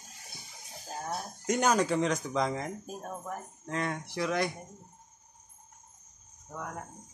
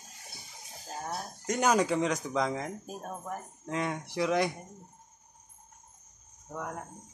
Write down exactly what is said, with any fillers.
Tinaw na kami ras tubangan. Tinaw ba? Eh, sure ay. Wala.